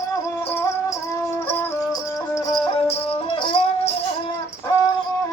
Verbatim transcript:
(no speech)